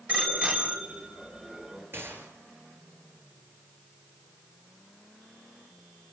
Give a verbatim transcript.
(no speech)